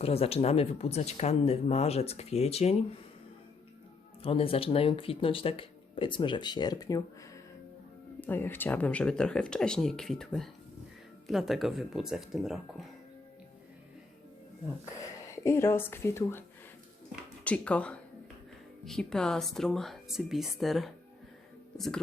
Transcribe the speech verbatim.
Skoro zaczynamy wybudzać kanny w marzec, kwiecień, one zaczynają kwitnąć tak, powiedzmy, że w sierpniu. No ja chciałabym, żeby trochę wcześniej kwitły. Dlatego wybudzę w tym roku. Tak. I rozkwitł Chico Hippeastrum cybister z